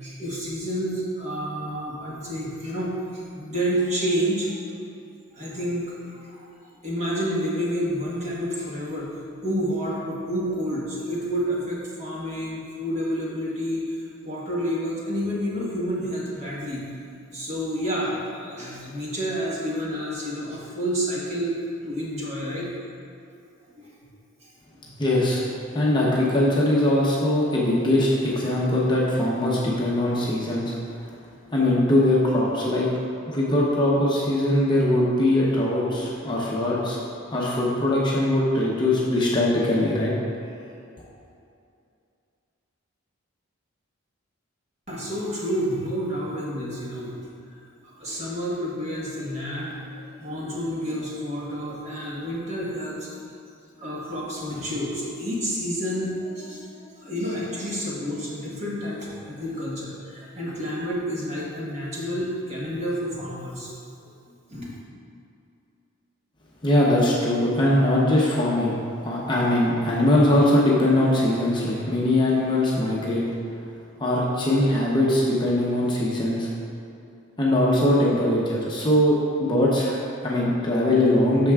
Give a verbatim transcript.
if seasons, uh, I'd say, you know, didn't change, I think imagine living in one climate forever, too hot or too cold. So it would affect farming, food availability, water levels, and even you know human health badly. So yeah, uh, nature has given us you know a full cycle to enjoy, right? Yes, and agriculture is also a biggest example that farmers depend on seasons. I mean, to their crops. Like without proper season, there would be a droughts or floods, or food production would reduce drastically, right? Ah, so true, no doubt in this. You know, summer prepares the land, monsoon gives water, and winter helps uh, crops mature. So each season you know actually supports different types of agriculture, and climate is like a natural calendar for farmers. Yeah, that's true. And not just farming. Uh, I mean, animals also depend on seasons. Like many animals migrate or change habits depending on seasons and also temperature. So birds, I mean, travel a long